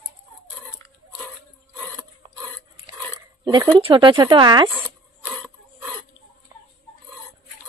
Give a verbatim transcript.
দেখুন ছোট ছোট আঁশ।